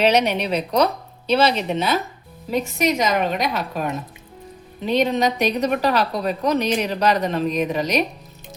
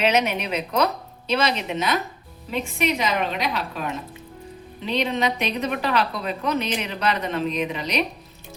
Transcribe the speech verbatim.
ಬೇಳೆ ನೆನಿಬೇಕು. ಇವಾಗ ಇದನ್ನು ಮಿಕ್ಸಿ ಜಾರ್ ಒಳಗಡೆ ಹಾಕೋಣ. ನೀರನ್ನು ತೆಗೆದುಬಿಟ್ಟು ಹಾಕೋಬೇಕು, ನೀರು ಇರಬಾರ್ದು ನಮಗೆ ಇದರಲ್ಲಿ.